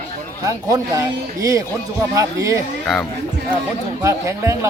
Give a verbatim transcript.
ทั้งคนก็ดีคนสุขภาพดีครับคนสุขภาพแข็งแรงล